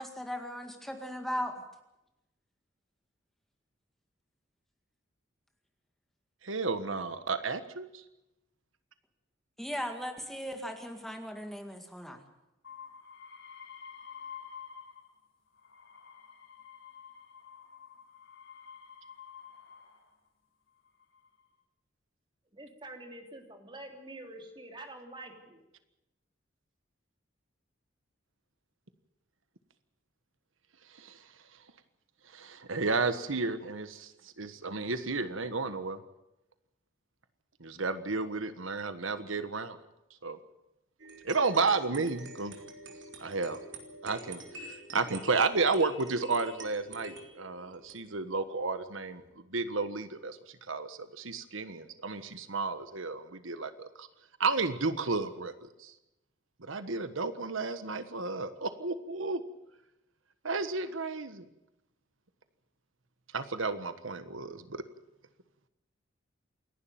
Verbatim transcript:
that everyone's tripping about? Hell no. An actress? Yeah, let's see if I can find what her name is. Hold on. This turning into some Black Mirror shit. I don't like it. A I's here, and it's, it's, I mean, it's here. It ain't going nowhere. You just got to deal with it and learn how to navigate around. So it don't bother me because I have, I can, I can play. I did. I worked with this artist last night. Uh, she's a local artist named Big Lolita. That's what she calls herself. But she's skinny and I mean she's small as hell. We did like a. I don't even do club records, but I did a dope one last night for her. Oh, that shit crazy. I forgot what my point was, but